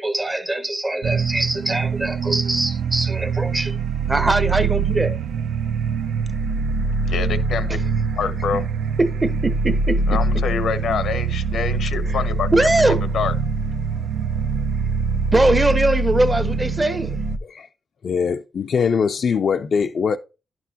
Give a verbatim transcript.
to identify that Feast of Tabernacles is soon approaching. How, how, how you gonna do that? Yeah, they can't make it work, bro. I'm gonna tell you right now, they ain't, they ain't shit funny about getting in the dark. Bro, you don't, you don't even realize what they saying. Yeah, you can't even see what they what